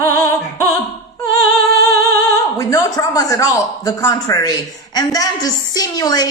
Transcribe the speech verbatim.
with no traumas at all, the contrary, and then to simulate